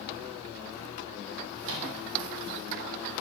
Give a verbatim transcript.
(no speech)